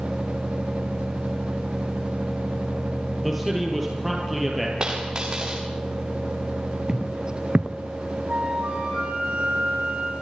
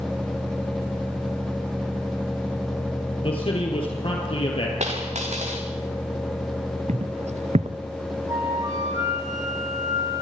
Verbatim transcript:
The city was promptly abandoned.